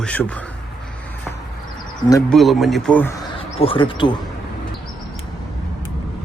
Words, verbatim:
Щоб не било мені по, по хребту.